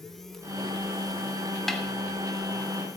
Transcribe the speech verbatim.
(no speech)